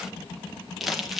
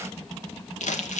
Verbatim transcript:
(no speech)